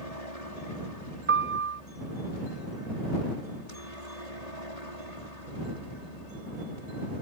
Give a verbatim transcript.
(no speech)